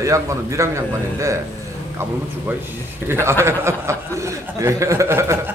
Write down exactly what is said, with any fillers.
이 양반은 밀양 양반인데 까불면 죽어. 예.